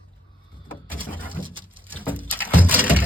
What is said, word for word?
(no speech)